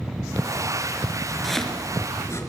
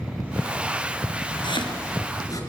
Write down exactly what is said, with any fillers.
(no speech)